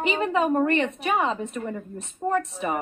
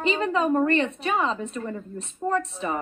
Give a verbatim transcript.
Even though Maria's job is to interview sports stars,